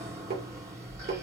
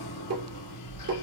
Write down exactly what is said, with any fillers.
(no speech)